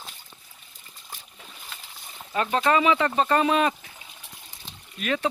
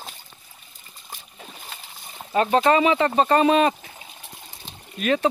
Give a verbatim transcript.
Agbakamat, agbakamat. Ye तो